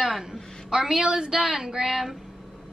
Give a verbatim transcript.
Done. Our meal is done, Graham.